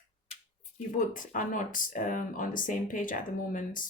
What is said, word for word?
you both are not um, on the same page at the moment,